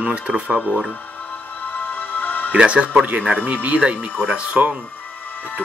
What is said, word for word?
nuestro favor. Gracias por llenar mi vida y mi corazón